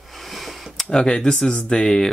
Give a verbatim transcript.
Okay, this is the